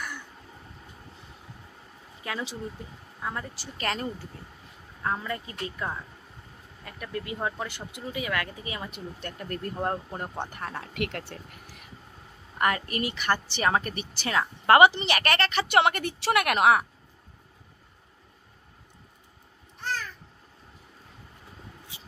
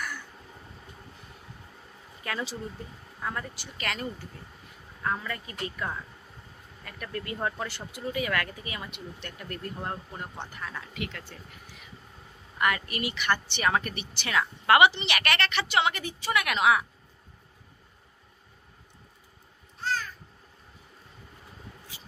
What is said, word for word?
কেন চুল উঠবে? আমাদের চুল কেন উঠবে? আমরা কি বেকার? একটা বেবি হওয়ার পরে সব চুল উঠে যাবে? আগে থেকেই আমার চুল উঠতে, একটা বেবি হওয়ার কোনো কথা না, ঠিক আছে? আর ইনি খাচ্ছে, আমাকে দিচ্ছে না। বাবা তুমি একা একা খাচ্ছ, আমাকে দিচ্ছ না কেন? আ